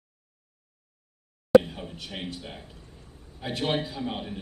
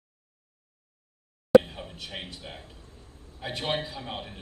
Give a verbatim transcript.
How to change that. I joined Come Out in